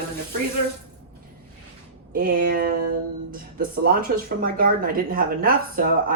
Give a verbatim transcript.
in the freezer. And the cilantro is from my garden. I didn't have enough, so I